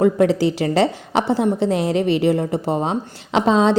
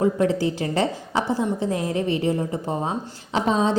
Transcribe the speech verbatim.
ഉൾപ്പെടുത്തിയിട്ടുണ്ട്. അപ്പോൾ നമുക്ക് നേരെ വീഡിയോയിലോട്ട് പോവാം. അപ്പോൾ ആദ്യം